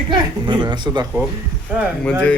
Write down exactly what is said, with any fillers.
काय असं दाखव म्हणजे